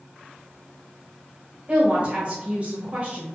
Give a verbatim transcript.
He'll want to ask you some questions.